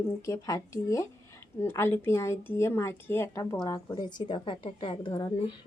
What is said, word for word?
ডিমকে ফাটিয়ে আলু পেঁয়াজ দিয়ে মাখিয়ে একটা বড়া করেছি। দেখো একটা একটা এক ধরনের